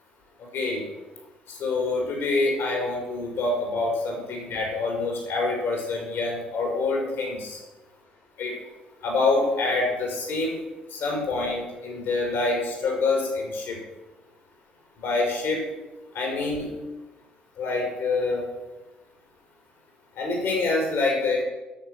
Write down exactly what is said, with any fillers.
Okay, so today I want to talk about something that almost every person, young or old, thinks right, about at the same some point in their life struggles in ship. By ship, I mean like uh, anything else like the